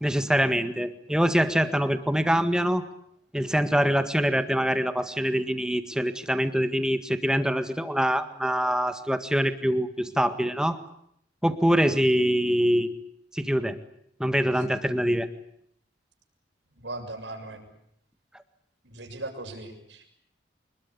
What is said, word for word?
necessariamente, e o si accettano per come cambiano, e il senso della relazione perde magari la passione dell'inizio, l'eccitamento dell'inizio, e diventa una, situ una, una situazione più, più stabile, no? Oppure si, si chiude. Non vedo tante alternative. Guarda Manuel, vedila così.